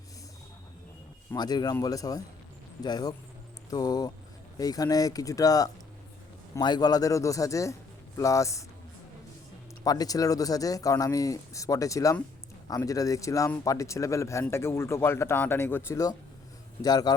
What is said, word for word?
মাঝের গ্রাম বলে সবাই, যাই হোক। তো এইখানে কিছুটা মাইকওয়ালাদেরও দোষ আছে, প্লাস পার্টির ছেলেরও দোষ আছে, কারণ আমি স্পটে ছিলাম। আমি যেটা দেখছিলাম পার্টির ছেলেপেলে ভ্যানটাকে উল্টো পাল্টা টানাটানি করছিল, যার কারণে